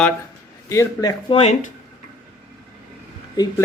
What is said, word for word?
আর এর প্ল্যাক পয়েন্ট এই